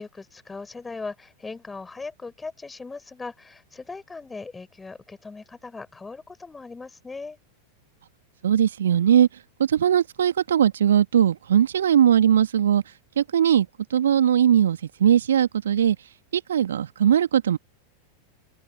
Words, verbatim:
よく使う世代は変化を早くキャッチしますが、世代間で影響や受け止め方が変わることもありますね。そうですよね。言葉の使い方が違うと勘違いもありますが、逆に言葉の意味を説明し合うことで理解が深まることも